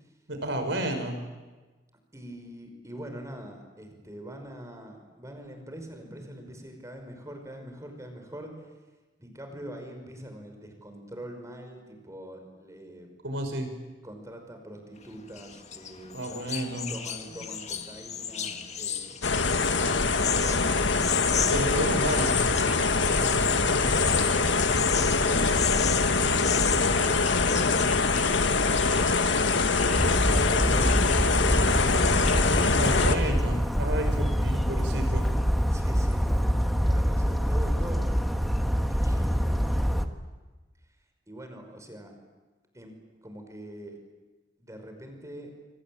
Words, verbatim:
Ah, bueno. Y, y bueno, nada, este, van a, van a la empresa, la empresa le empieza a ir cada vez mejor, cada vez mejor, cada vez mejor. DiCaprio ahí empieza con el descontrol mal, tipo, le ¿Cómo así? contrata prostitutas, eh, Ah, bueno. también toman, toman cocaína, eh, Ah, bueno. Ay, pobrecito. sí, sí, no, la pasó muy, muy mal. Y bueno, o sea, em, como que de repente